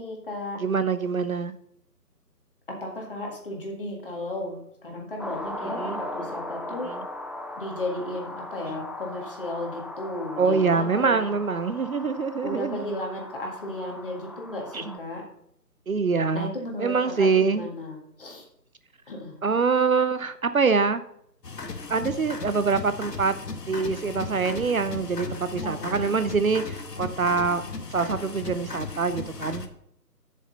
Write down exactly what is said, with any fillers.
Nih, Kak, Gimana gimana? apakah Kakak setuju nih kalau sekarang kan banyak ya Mhm tempat wisata tuh mhm. dijadiin apa ya, komersial gitu. Oh ya, Jadinya memang kayak memang. udah kehilangan keasliannya gitu nggak sih, Kak? Iya, Nah itu menurut memang Kakak sih. tuh gimana? Eee, apa ya, ada sih, eee, beberapa tempat di sekitar saya ini yang jadi tempat wisata kan memang di sini kota salah satu tujuan wisata gitu kan.